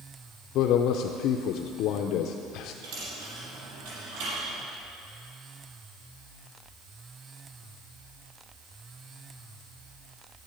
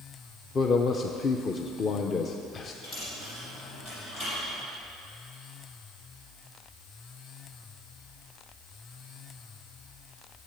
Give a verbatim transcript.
But unless a thief was as blind as...